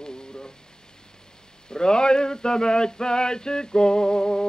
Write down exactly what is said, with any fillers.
Rajta megy fejcsikó.